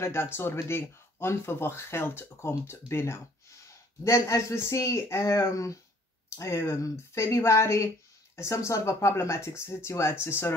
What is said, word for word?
dat soort dingen onverwacht geld komt binnen. Then as we see um, um, February, some sort of a problematic situation